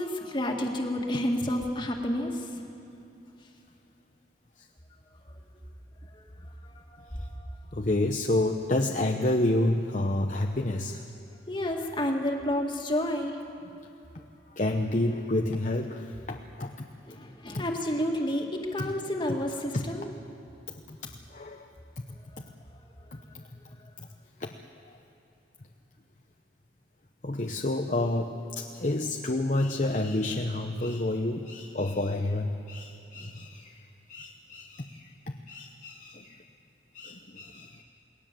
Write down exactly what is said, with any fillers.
Is gratitude a hint of happiness? Okay, so does anger give uh, happiness? Yes, anger blocks joy. Can deep breathing help? Absolutely, it calms the nervous system. Okay, so uh, is too much uh, ambition harmful for you or for anyone?